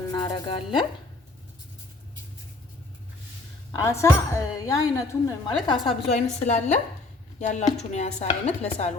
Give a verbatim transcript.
እናረጋለን። አሳ የአይነቱን ማለት አሳ ብዙ አይነት ስላለ ያላችሁን የአሳ አይነት ለሳሉ